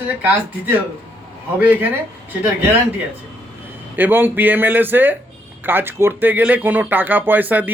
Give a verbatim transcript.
কাজ দিতে হবে এখানে, সেটার গ্যারান্টি আছে। এবং পিএমএলএসে কাজ করতে গেলে কোনো টাকা পয়সা দিয়ে